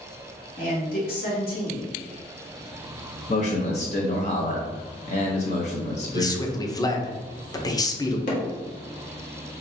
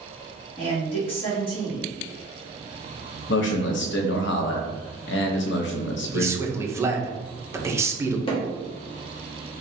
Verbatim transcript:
And Dick seventeen. Motionless stood Norhala, and is motionless. He swiftly fled, but they speedily...